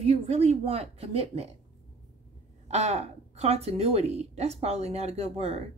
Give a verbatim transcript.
you really want commitment, uh, continuity, that's probably not a good word.